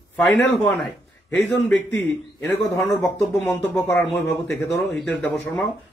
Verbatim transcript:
final হোৱা নাই সেইজন ব্যক্তি এনেকুৱা ধৰণৰ বক্তব্য মন্তব্য কৰাৰ মই ভাবো তেখেতৰো হিতেশ দেৱ শৰ্মাও